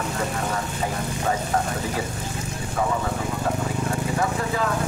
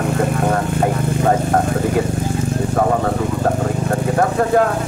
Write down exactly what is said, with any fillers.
dengan air saja sedikit, insya Allah nanti bisa kering dan kita saja